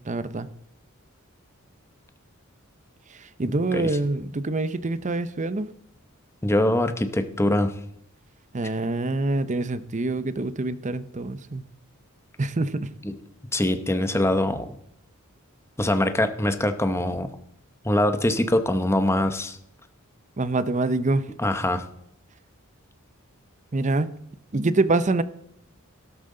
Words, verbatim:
la verdad. ¿Y tú, Ok. eh, tú qué me dijiste que estabas estudiando? Yo, arquitectura. Ah, tiene sentido que te guste pintar entonces. Sí, tiene ese lado, o sea, mezcla, mezcla como un lado artístico con uno más, Más matemático. ajá. Mira, ¿y qué te pasa?